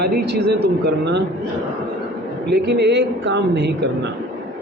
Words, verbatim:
सारी चीज़ें तुम करना, लेकिन एक काम नहीं करना।